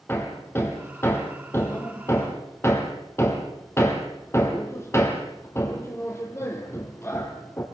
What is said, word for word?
What you want to play? What?